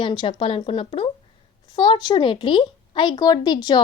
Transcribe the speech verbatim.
అని చెప్పాలనుకున్నప్పుడు fortunately I got the job.